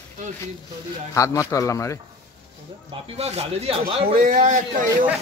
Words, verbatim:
হাত মারতে পারলাম না রে বাপি বা গালে দিয়ে আবার